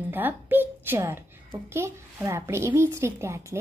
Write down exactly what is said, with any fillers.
the picture. Okay, હવે આપણે એવી જ રીતે આટલે